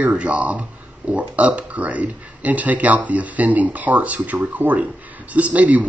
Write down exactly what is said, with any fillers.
job or upgrade and take out the offending parts which are recording. So this may be